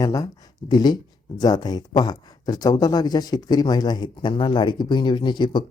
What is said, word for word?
याला दिले जात आहेत. पहा, तर चौदा लाख ज्या शेतकरी महिला आहेत त्यांना लाडकी बहीण योजनेचे फक्त